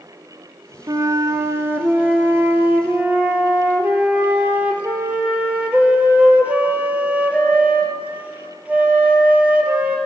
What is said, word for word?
(no speech)